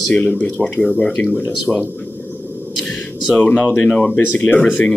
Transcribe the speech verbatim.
see a little bit what we're working with as well. So now they know basically everything